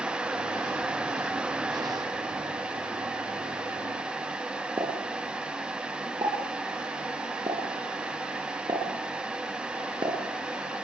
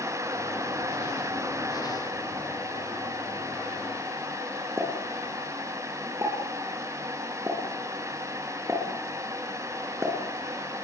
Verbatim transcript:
(no speech)